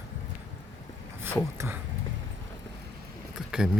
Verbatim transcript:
Фото. Таке